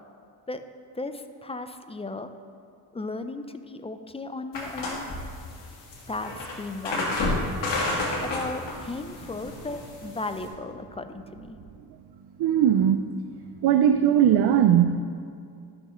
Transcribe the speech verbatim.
But this past year, learning to be okay on my own, that's been valuable. Well, painful but valuable, according to me. Hmm. What did you learn?